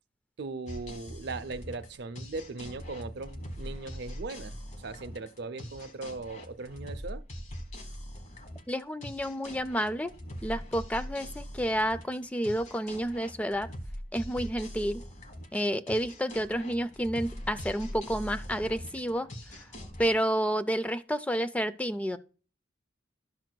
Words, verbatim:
tu, la, la interacción de tu niño con otros niños es buena. O sea, se interactúa bien con otro, otros niños de su edad. Él es un niño muy amable. Las pocas veces que ha coincidido con niños de su edad es muy gentil. Eh, he visto que otros niños tienden a ser un poco más agresivos, pero del resto suele ser tímido.